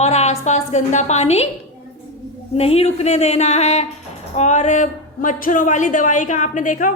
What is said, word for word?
और आसपास गंदा पानी नहीं रुकने देना है। और मच्छरों वाली दवाई का आपने देखा